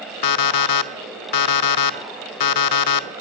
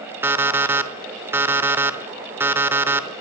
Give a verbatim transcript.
(no speech)